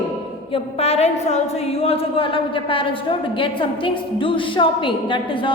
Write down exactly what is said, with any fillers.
Your parents also, you also go along with your parents, no, to get some things, do shopping. That is all.